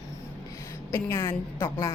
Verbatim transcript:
เป็นงานดอกลา